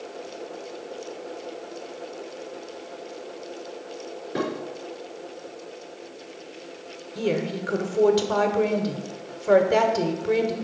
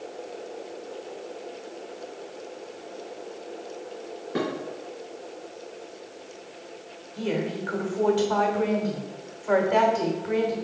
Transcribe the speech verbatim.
Here he could afford to buy brandy, for at that date brandy